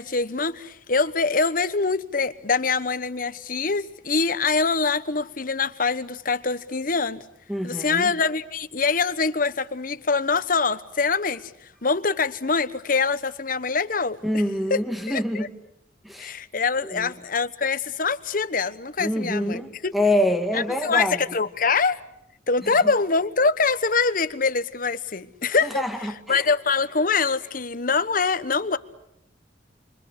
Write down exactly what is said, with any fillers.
tia irmã, eu, ve, eu vejo muito de, da minha mãe e das minhas tias, e a ela lá com uma filha na fase dos catorze, quinze anos. Uhum. Eu assim, ah, eu já vivi. E aí elas vêm conversar comigo e falam, nossa, ó, sinceramente, vamos trocar de mãe, porque elas acham minha mãe legal. Uhum. Elas, elas, elas conhecem só a tia delas, não conhecem uhum. minha mãe. É, é verdade. Você, você quer trocar? Então tá bom, vamos trocar, você vai ver que beleza que vai ser. Mas eu falo com elas que não é, não